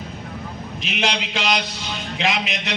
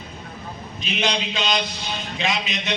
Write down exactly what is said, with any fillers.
જિલ્લા વિકાસ ગ્રામ